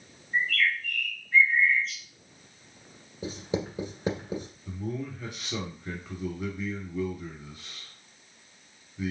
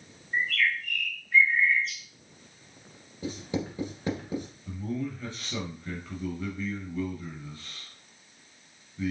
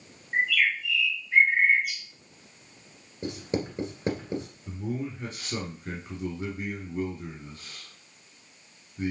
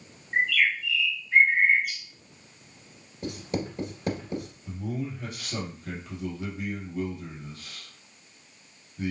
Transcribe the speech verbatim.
The moon had sunk into the Libyan wilderness. The